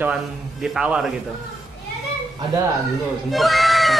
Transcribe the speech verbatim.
cuman ditawar gitu? Ada dulu sempet